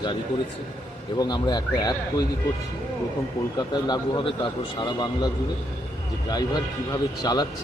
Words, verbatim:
জারি করেছে এবং আমরা একটা অ্যাপ তৈরি করছি। প্রথম কলকাতায় লাগু হবে, তারপর সারা বাংলা জুড়ে, যে ড্রাইভার কীভাবে চালাচ্ছে